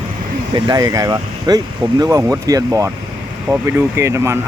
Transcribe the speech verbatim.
เป็นได้ยังไงวะเฮ้ยผมนึกว่าหัวเทียนบอดพอไปดูเกณฑ์น้ำมัน